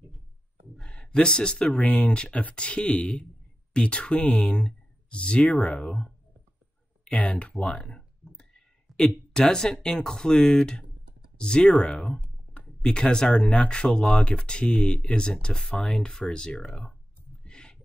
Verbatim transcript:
This is the range of t between zero and one. It doesn't include zero because our natural log of t isn't defined for zero.